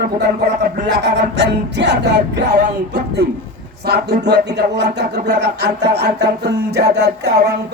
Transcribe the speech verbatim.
Putar bola ke belakang dan jaga gawang Bekti. Satu dua tiga langkah ke belakang antar-antar penjaga gawang.